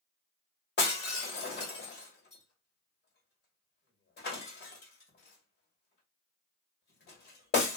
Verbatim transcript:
(no speech)